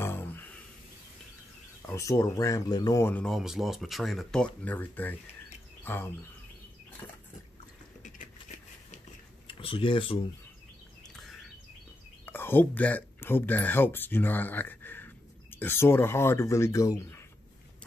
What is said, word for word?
Um, I was sort of rambling on and almost lost my train of thought and everything. Um, so yeah, so hope that hope that helps. You know, I, I, it's sort of hard to really go